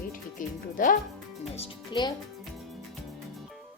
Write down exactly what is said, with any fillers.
It he came to the nest. Clear?